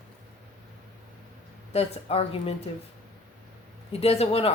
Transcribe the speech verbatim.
that's argumentative. He doesn't want to